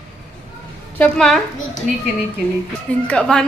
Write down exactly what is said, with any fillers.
చెప్పమా నీకు నీకు నీకు ఇంకా